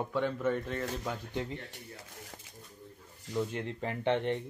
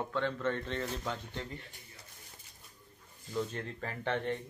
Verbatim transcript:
Proper embroidery है बाजू पे भी। लो जी यदि पैंट आ जाएगी,